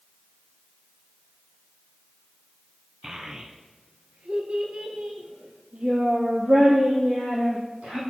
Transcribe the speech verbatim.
You're running out of time.